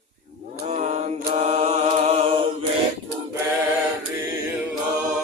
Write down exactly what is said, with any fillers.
And thou